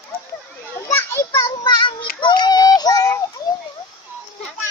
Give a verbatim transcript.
Wala ibang mami ko.